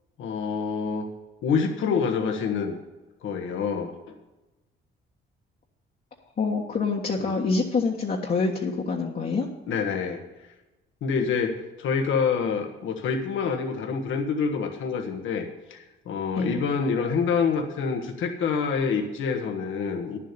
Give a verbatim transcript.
어, 오십 퍼센트 가져가시는 거예요. 어, 그럼 제가 이십 퍼센트나 덜 들고 가는 거예요? 네네. 근데 이제 저희가 뭐 저희뿐만 아니고 다른 브랜드들도 마찬가지인데 어, 네. 일반 이런 횡단 같은 주택가의 입지에서는